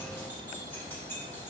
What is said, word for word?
(no speech)